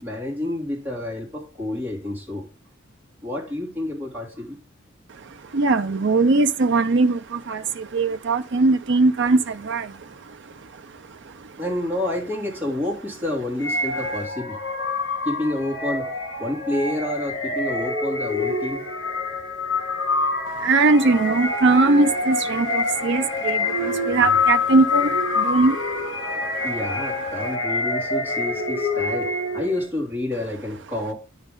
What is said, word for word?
Managing with the help of Kohli, I think so. What do you think about R C B? Yeah, Kohli is the only hope of R C B. Without him, the team can't survive. And no, I think it's a hope is the only strength of R C B. Keeping a hope on one player or uh, keeping a hope on the whole team. And you know, calm is the strength of C S K because we have Captain Cool, Dhoni. Yeah, calm reading suits C S K style. I used to read uh, like a calm.